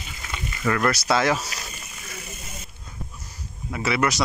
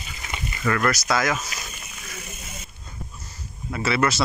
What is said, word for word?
Reverse tayo. Nag-reverse na